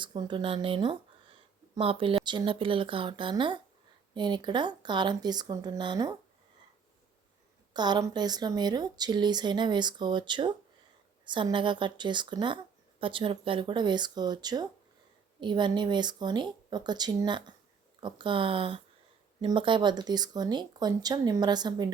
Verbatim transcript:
తీసుకుంటున్నాను నేను. మా పిల్ల చిన్నపిల్లలు కావటాన నేను ఇక్కడ కారం తీసుకుంటున్నాను. కారం ప్లేస్లో మీరు చిల్లీస్ అయినా వేసుకోవచ్చు. సన్నగా కట్ చేసుకున్న పచ్చిమిరపకాయలు కూడా వేసుకోవచ్చు. ఇవన్నీ వేసుకొని ఒక చిన్న ఒక నిమ్మకాయ బద్ద తీసుకొని కొంచెం నిమ్మరసం పిండు